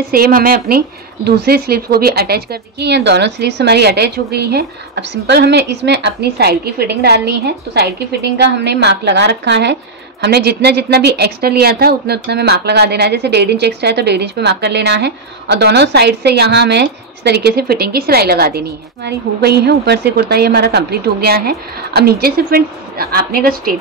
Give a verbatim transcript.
Same हमें अपनी दूसरी स्लीव्स को भी अटैच कर देखिए, यहाँ दोनों स्लीव्स हमारी अटैच हो गई है। अब सिंपल हमें इसमें अपनी साइड की फिटिंग डालनी है। तो साइड की फिटिंग का हमने मार्क लगा रखा है। हमने जितना जितना भी एक्स्ट्रा लिया था उतना उतना में मार्क लगा देना है। जैसे डेढ़ इंच एक्स्ट्रा है तो डेढ़ इंच पे मार्क कर लेना है और दोनों साइड से यहाँ हमें इस तरीके से फिटिंग की सिलाई लगा देनी है। हमारी हो गई है, ऊपर से कुर्ता ये हमारा कंप्लीट हो गया है। अब नीचे से फ्रेंड्स आपने अगर स्ट्रेट